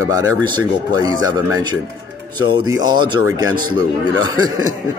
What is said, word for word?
about every single play he's ever mentioned. So the odds are against Lou, you know.